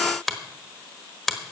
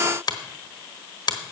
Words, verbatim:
(no speech)